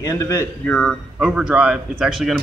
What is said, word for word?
End of it, your overdrive, it's actually going to